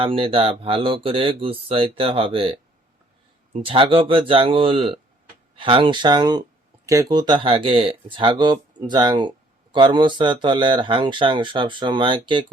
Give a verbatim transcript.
সামনে দা ভালো করে গুছাইতে হবে। ঝাগপ জাঙ্গুল হাংসাং কেকুতা হাগে, ঝাগপ জাং কর্মস্থলের হাংসাং সবসময় কেকু